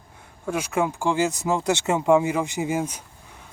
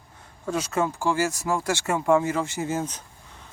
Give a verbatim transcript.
Chociaż kępkowiec no też kępami rośnie, więc